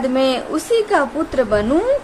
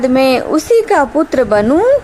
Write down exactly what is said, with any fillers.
मैं उसी का पुत्र बनूं